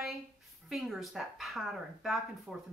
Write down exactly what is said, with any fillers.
my fingers that pattern back and forth.